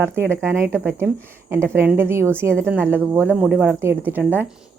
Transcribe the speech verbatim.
വളർത്തിയെടുക്കാനായിട്ട് പറ്റും. എൻ്റെ ഫ്രണ്ട് ഇത് യൂസ് ചെയ്തിട്ട് നല്ലതുപോലെ മുടി വളർത്തിയെടുത്തിട്ടുണ്ട്.